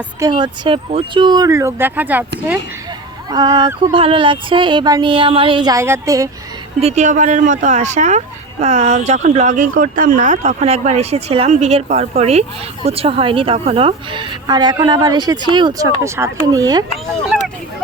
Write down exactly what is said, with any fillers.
আজকে হচ্ছে প্রচুর লোক দেখা যাচ্ছে, খুব ভালো লাগছে। এবার নিয়ে আমার এই জায়গাতে দ্বিতীয়বারের মতো আসা। যখন ব্লগিং করতাম না তখন একবার এসেছিলাম, বিয়ের পরপরই, উৎসব হয়নি তখনও। আর এখন আবার এসেছি উৎসবকে সাথে নিয়ে।